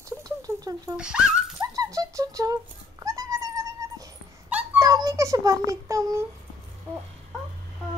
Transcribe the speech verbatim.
Tommy kasi balik, Tommy.